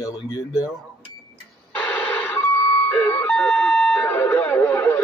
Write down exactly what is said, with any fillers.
Yelling, getting down.